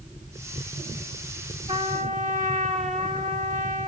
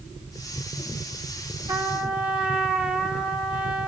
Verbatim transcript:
(no speech)